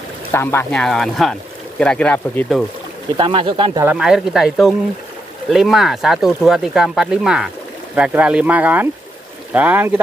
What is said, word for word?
sampahnya kawan-kawan. Kira-kira begitu. Kita masukkan dalam air, kita hitung lima. satu, dua, tiga, empat, lima. Kira-kira lima kan. Dan kita